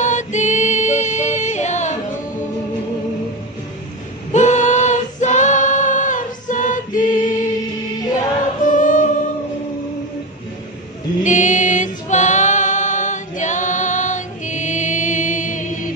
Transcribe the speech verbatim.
besar setiamu di